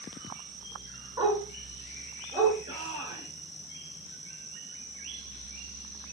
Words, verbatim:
(no speech)